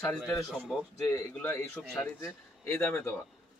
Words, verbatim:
সারিজে সম্ভব যে এগুলা এইসব সারিজে এই দামে দেওয়া।